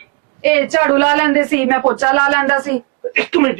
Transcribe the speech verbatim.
ਇਹ ਝਾੜੂ ਲਾ ਲੈਂਦੇ ਸੀ, ਮੈਂ ਪੋਚਾ ਲਾ ਲੈਂਦਾ ਸੀ। ਇੱਕ ਮਿੰਟ